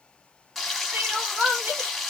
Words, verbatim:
They don't love me.